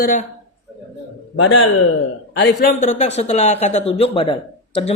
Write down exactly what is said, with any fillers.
Badal. Alif lam terletak setelah kata tunjuk badal.